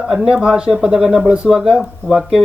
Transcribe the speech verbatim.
ಅನ್ಯ ಭಾಷೆಯ ಪದಗಳನ್ನು ಬಳಸುವಾಗ ವಾಕ್ಯ